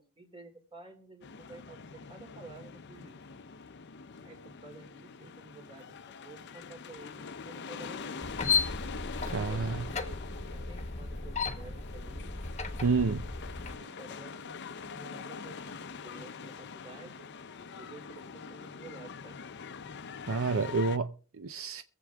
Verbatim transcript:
mil trezentas páginas e você vai fazer cada palavra do livro. Aí, por causa disso, eu estou jogado no outro, quando vai ter outro, eu não vou dar Hum. Cara, eu...